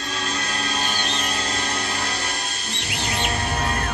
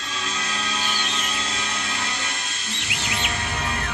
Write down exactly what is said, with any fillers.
(no speech)